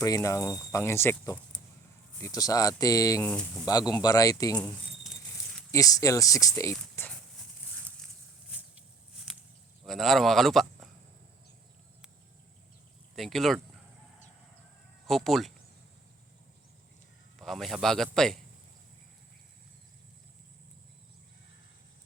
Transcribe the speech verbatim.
spray ng pang-insekto dito sa ating bagong variety S L sixty-eight. Magandang araw mga kalupa. Thank you Lord. Hopeful. Baka may habagat pa eh.